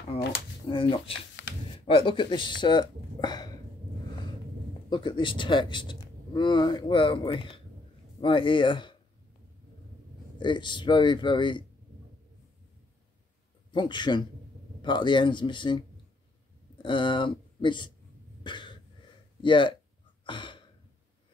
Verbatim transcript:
Oh, they're not. Right, look at this. Uh, look at this text. Right, where are we? Right here. It's very, very function. Part of the end's missing. Um, it's yeah.